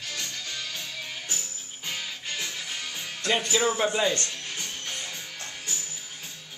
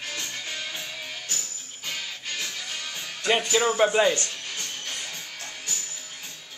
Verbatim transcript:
Jets, get over by Blaze.